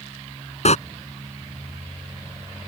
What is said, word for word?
(no speech)